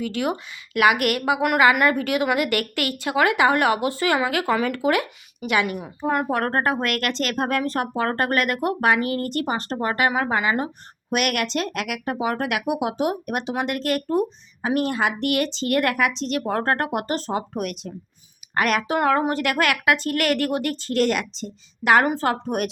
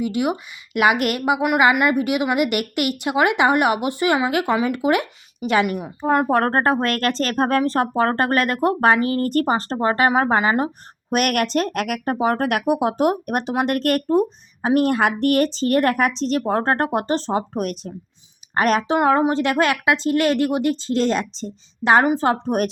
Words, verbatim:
Video লাগে বা কোনো রান্নার ভিডিও তোমাদের দেখতে ইচ্ছা করে তাহলে অবশ্যই আমাকে কমেন্ট করে জানিও। আমার পরোটাটা হয়ে গেছে, এভাবে আমি সব পরোটাগুলো দেখো বানিয়ে নিয়েছি। পাঁচটা পরোটা আমার বানানো হয়ে গেছে। এক একটা পরোটা দেখো কত, এবার তোমাদেরকে একটু আমি হাত দিয়ে ছিঁড়ে দেখাচ্ছি যে পরোটাটা কত সফট হয়েছে আর এত নরম হয়েছে। দেখো একটা ছিঁড়লে এদিক ওদিক ছিঁড়ে যাচ্ছে, দারুণ সফট হয়েছে।